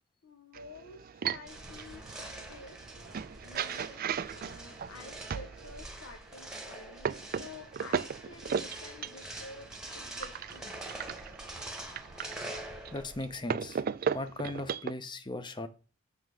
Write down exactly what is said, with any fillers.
Most likely uh, I prefer starting early, so I stay open before six p m. That makes sense. What kind of place you are short?